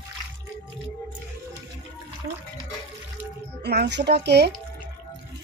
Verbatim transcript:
মাংসটাকে